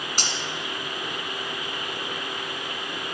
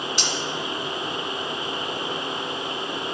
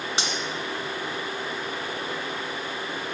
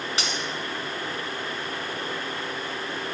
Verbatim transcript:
(no speech)